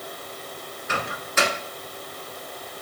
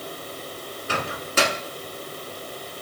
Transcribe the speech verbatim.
(no speech)